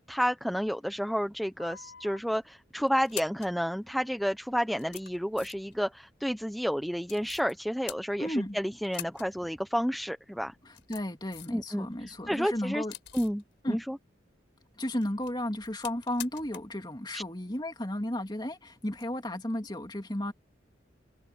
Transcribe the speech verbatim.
他可能有的时候这个就是说出发点，可能他这个出发点的利益，如果是一个对自己有利的一件事儿，其实他有的时候也是嗯。建立信任的快速的一个方式，是吧？对对，没嗯嗯，错没错，所以就说其实是能够嗯，您嗯。说。就是能够让就是双方都有这种受益。因为可能领导觉得，诶，你陪我打这么久，这乒乓